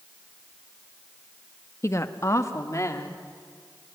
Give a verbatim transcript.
He got awful mad.